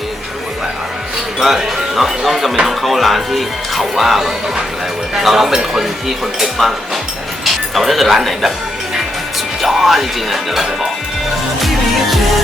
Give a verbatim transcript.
หลายร้านก็เนาะต้องจำเป็นต้องเข้าร้านที่เขาว่าอร่อยตลอดก็ได้เว้ยเราต้องเป็นคนที่คนพบบ้างแต่ว่าถ้าเกิดร้านไหนแบบสุดยอดจริงๆอ่ะเดี๋ยวเราจะบอก